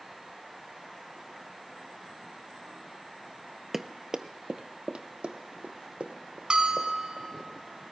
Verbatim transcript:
(no speech)